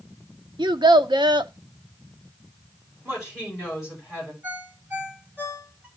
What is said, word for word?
You go, girl. Much he knows of heaven.